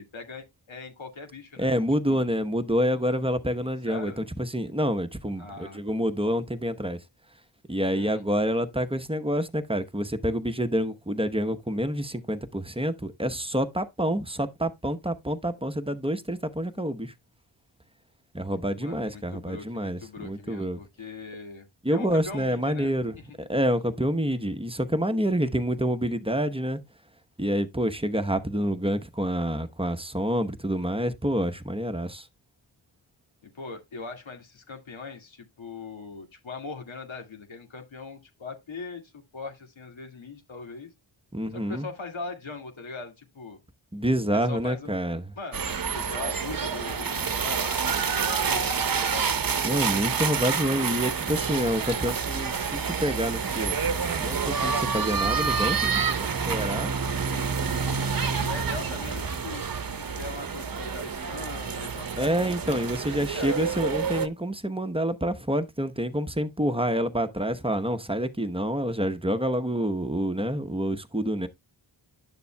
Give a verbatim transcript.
E pega é, em qualquer bicho, né? É, mudou, Tipo, né? Mudou e agora ela pega na jungle. Então, sério? tipo assim, não, eu, tipo, eu Ah, digo mudou há um tempinho atrás. E aí uhum. agora ela tá com esse negócio, né, cara? Que você pega o bicho da jungle, da jungle com menos de cinquenta por cento, é só tapão. Só tapão, tapão, tapão. Você dá dois, três tapão, já acabou o bicho. É roubado Mano, demais, cara. muito Roubado broke, muito demais. broke Muito mesmo, broke. porque E é eu um gosto, campeão né? É mid, né? maneiro. É, é um campeão mid. E só que é maneiro, que ele tem muita mobilidade, né? E aí, pô, chega rápido no gank com a, com a sombra e tudo mais. Pô, acho maneiraço. E, pô, eu acho mais desses campeões, tipo, tipo a Morgana da vida, que é um campeão, tipo, A P, de suporte, assim, às vezes mid, talvez. Só que o Uhum. pessoal faz ela jungle, tá ligado? Tipo, o Bizarro, pessoal né, faz. o- cara? Mano, bizarro, muito broken. Não, muito roubado mesmo. E é tipo assim, é um campeão que se te pegar no que não tem como você fazer nada no gank, esperar. É, exatamente, tipo, ela dá stun, É, então, e você já já chega, você era. não tem nem como você mandar ela pra fora, entendeu? Não tem como você empurrar ela pra trás e falar, não, sai daqui, não, ela já joga logo o, o, né, o escudo, né?